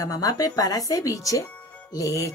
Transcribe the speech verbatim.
La mamá prepara ceviche, le